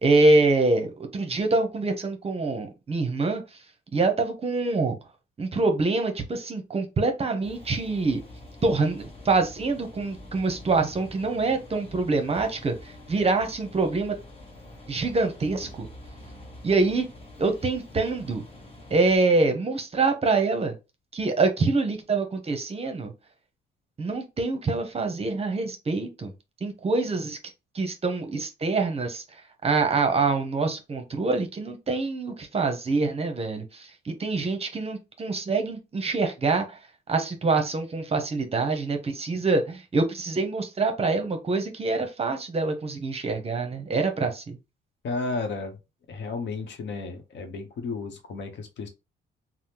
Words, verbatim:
É, outro dia eu tava conversando com minha irmã e ela tava com um problema, tipo assim, completamente torn- fazendo com que uma situação que não é tão problemática virasse um problema gigantesco. E aí eu tentando é, mostrar pra ela que aquilo ali que estava acontecendo não tem o que ela fazer a respeito. Tem coisas que, que estão externas a- a- ao nosso controle que não tem o que fazer, né, velho? E tem gente que não consegue enxergar a situação com facilidade, né? Precisa, eu precisei mostrar para ela uma coisa que era fácil dela conseguir enxergar, né? Era para si. Cara, realmente, né? É bem curioso como é que as pessoas